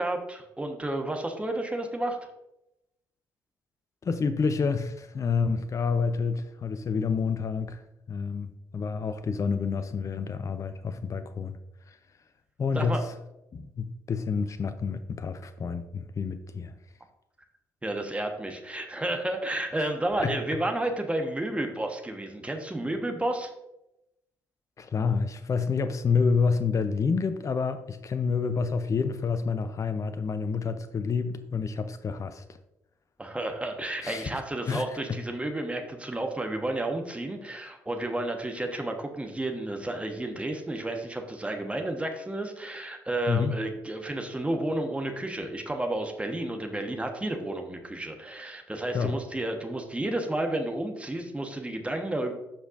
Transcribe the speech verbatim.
gehabt. Und äh, was hast du heute Schönes gemacht? Das Übliche, ähm, gearbeitet. Heute ist ja wieder Montag, ähm, aber auch die Sonne genossen während der Arbeit auf dem Balkon. Und Sag jetzt mal. ein bisschen schnacken mit ein paar Freunden, wie mit dir. Ja, das ehrt mich. ähm, sag mal, äh, wir waren heute bei Möbelboss gewesen. Kennst du Möbelboss? Klar, ich weiß nicht, ob es einen Möbelboss in Berlin gibt, aber ich kenne Möbelboss auf jeden Fall aus meiner Heimat und meine Mutter hat es geliebt und ich habe es gehasst. Ey, ich hasse das auch, durch diese Möbelmärkte zu laufen, weil wir wollen ja umziehen und wir wollen natürlich jetzt schon mal gucken, hier in, Sa- hier in Dresden, ich weiß nicht, ob das allgemein in Sachsen ist, ähm, Mhm. äh, findest du nur Wohnung ohne Küche. Ich komme aber aus Berlin und in Berlin hat jede Wohnung eine Küche. Das heißt, du Ja. musst dir, du musst jedes Mal, wenn du umziehst, musst du die Gedanken darüber